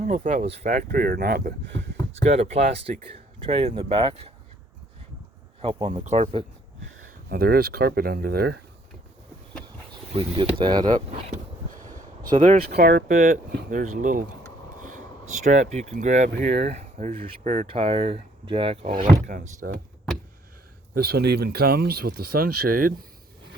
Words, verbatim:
don't know if that was factory or not, but it's got a plastic tray in the back. Help on the carpet. Now there is carpet under there. So if we can get that up. So there's carpet. There's a little strap you can grab here. There's your spare tire, jack, all that kind of stuff. This one even comes with the sunshade.